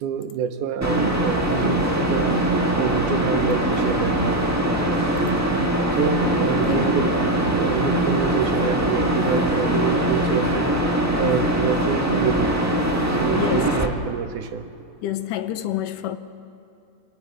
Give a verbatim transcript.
So that's why I, uh, yeah, I want to have that share my thoughts. So uh, I had a uh, good conversation and uh, we had a great discussion. Uh, it was uh, very, so very Yes. nice conversation. Yes, thank you so much for